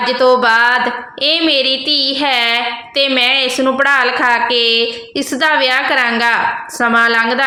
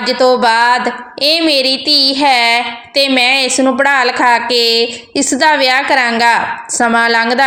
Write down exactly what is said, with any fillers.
ਅੱਜ ਤੋਂ ਬਾਅਦ ਇਹ ਮੇਰੀ ਧੀ ਹੈ ਤੇ ਮੈਂ ਇਸ ਨੂੰ ਪੜ੍ਹਾ ਲਿਖਾ ਕੇ ਇਸ ਦਾ ਵਿਆਹ ਕਰਾਂਗਾ। ਸਮਾਂ ਲੰਘਦਾ